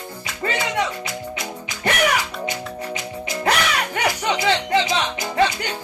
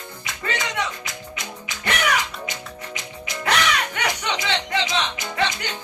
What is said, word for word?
(no speech)